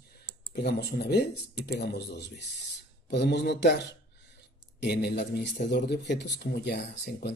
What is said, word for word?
Pegamos una vez y pegamos dos veces. Podemos notar en el administrador de objetos como ya se encuentra